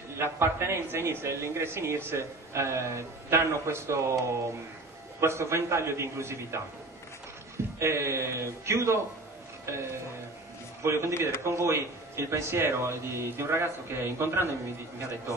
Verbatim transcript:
L'appartenenza in I R S S e l'ingresso in I R S S eh, danno questo, questo ventaglio di inclusività. Eh, chiudo, eh, voglio condividere con voi il pensiero di, di un ragazzo che incontrandomi mi, mi ha detto